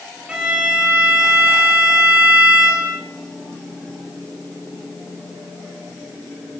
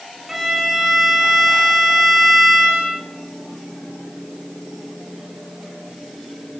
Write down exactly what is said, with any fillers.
(no speech)